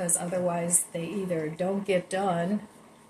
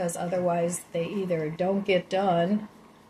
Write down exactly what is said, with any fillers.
because otherwise they either don't get done